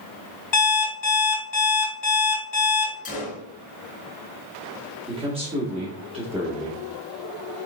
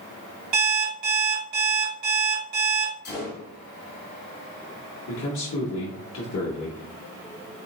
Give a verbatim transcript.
We come smoothly to thirdly.